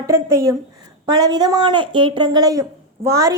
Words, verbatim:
மாற்றத்தையும் பலவிதமான ஏற்றங்களையும் வாரி